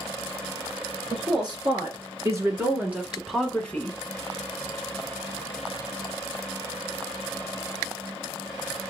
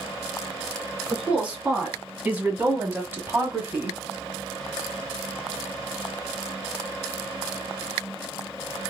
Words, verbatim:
A poor spot is redolent of topography.